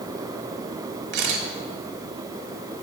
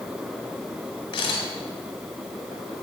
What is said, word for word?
(no speech)